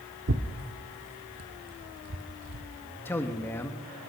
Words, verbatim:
Tell you, ma'am,